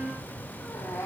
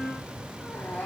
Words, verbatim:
(no speech)